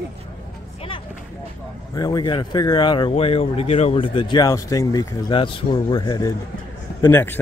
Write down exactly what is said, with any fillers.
Well, we got to figure out our way over to get over to the jousting because that's where we're headed the next